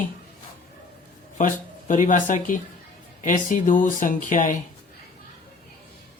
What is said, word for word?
first परिभाषा की, ऐसी दो संख्याएं